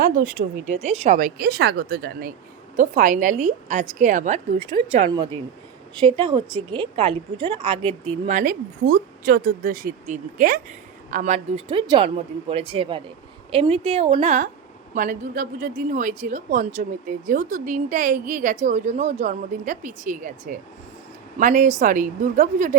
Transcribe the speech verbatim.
দুষ্টু ভিডিওতে সবাইকে স্বাগত জানাই। তো ফাইনালি আজকে আবার দুষ্টুর জন্মদিন, সেটা হচ্ছে গিয়ে কালী পুজোর আগের দিন, মানে ভূত চতুর্দশীর দিনকে আমার দুষ্টুর জন্মদিন পড়েছে এবারে। এমনিতে ওনা মানে দুর্গা পুজোর দিন হয়েছিল পঞ্চমীতে, যেহেতু দিনটা এগিয়ে গেছে ওই জন্য ও জন্মদিনটা পিছিয়ে গেছে, মানে সরি দুর্গা পুজোটা